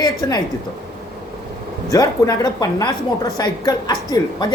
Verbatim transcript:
नाही तिथं. जर कुणाकडे पन्नास मोटरसायकल असतील म्हणजे